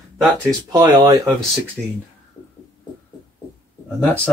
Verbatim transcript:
That is pi I over sixteen. And that's